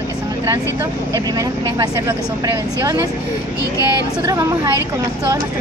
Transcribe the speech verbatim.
que son el tránsito. El primer mes va a ser lo que son prevenciones y que nosotros vamos a ir con todos nuestros